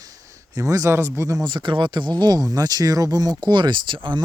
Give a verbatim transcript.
І ми зараз будемо закривати вологу, наче й робимо користь, а